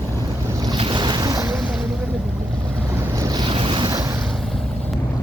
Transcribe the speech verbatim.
(no speech)